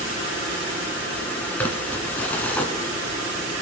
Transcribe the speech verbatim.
(no speech)